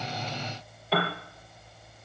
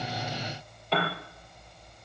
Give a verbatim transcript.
(no speech)